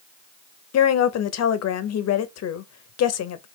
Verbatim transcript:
Tearing open the telegram, he read it through, guessing at